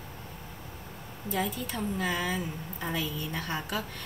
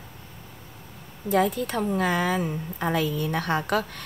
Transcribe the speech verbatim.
ย้ายที่ทำงานอะไรอย่างนี้นะคะก็